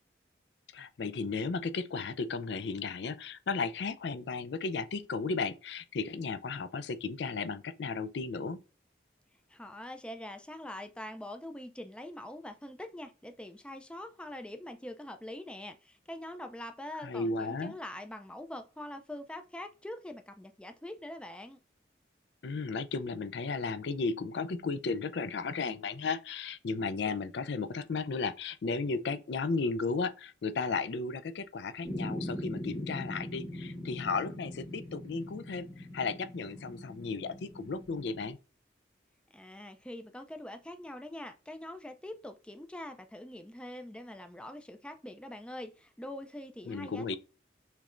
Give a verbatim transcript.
Vậy thì nếu mà cái kết quả từ công nghệ hiện đại á, nó lại khác hoàn toàn với cái giả thuyết cũ đi bạn, thì các nhà khoa học á, sẽ kiểm tra lại bằng cách nào đầu tiên nữa? Họ sẽ rà soát lại toàn bộ cái quy trình lấy mẫu và phân tích nha, để tìm sai sót hoặc là điểm mà chưa có hợp lý nè. Cái nhóm độc lập á, Hay còn kiểm chứng quá! lại bằng mẫu vật hoặc là phương pháp khác trước khi mà cập nhật giả thuyết nữa đó bạn. Ừm, nói chung là mình thấy là làm cái gì cũng có cái quy trình rất là rõ ràng bạn ha. Nhưng mà nha, mình có thêm một cái thắc mắc nữa là nếu như các nhóm nghiên cứu á, người ta lại đưa ra cái kết quả khác nhau sau khi mà kiểm tra lại đi, thì họ lúc này sẽ tiếp tục nghiên cứu thêm hay là chấp nhận song song nhiều giả thuyết cùng lúc luôn vậy bạn? À, khi mà có kết quả khác nhau đó nha, các nhóm sẽ tiếp tục kiểm tra và thử nghiệm thêm để mà làm rõ cái sự khác biệt đó bạn ơi. Đôi khi thì Mình hai cũng giả nghĩ